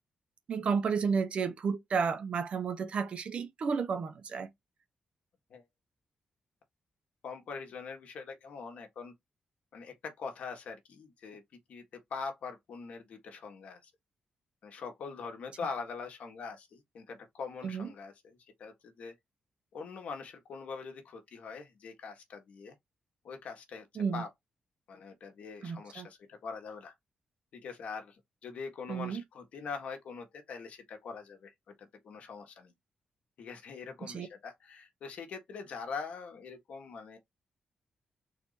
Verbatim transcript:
এই কম্প্যারিজন এর যে ভূতটা মাথার মধ্যে থাকে সেটা একটু হলে কমানো যায়। হ্যাঁ, কম্পারিজন এর বিষয়টা কেমন এখন মানে একটা কথা আছে আরকি যে পৃথিবীতে পাপ আর পুণ্যের দুই টা সংজ্ঞা আছে। মানে সকল ধর্মে তো জি। আলাদা, আলাদা সংজ্ঞা আছেই। কিন্তু একটা কমন হু, হু। সংজ্ঞা আছে। সেটা হচ্ছে যে অন্য মানুষের কোনোভাবে যদি ক্ষতি হয় যে কাজটা দিয়ে, ওই কাজটাই হচ্ছে হুম, পাপ। মানে ওটা দিয়ে আচ্ছা। সমস্যা আছে, এটা করা যাবে না। ঠিক আছে? আর যদি কোনো হুম, মানুষের ক্ষতি না হয় কোনোতে তাইলে সেটা করা যাবে। ওইটাতে কোনো সমস্যা নেই। ঠিক আছে? এরকম জি। বিষয়টা। তো সেই ক্ষেত্রে যারা এরকম মানে